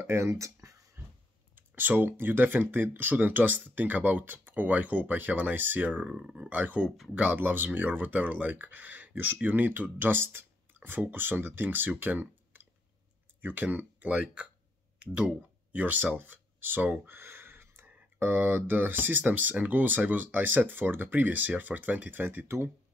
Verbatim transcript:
and so you definitely shouldn't just think about, oh, I hope I have a nice year, I hope God loves me or whatever. Like you sh you need to just focus on the things you can you can like do yourself. So uh, the systems and goals I was I set for the previous year, for twenty twenty-two,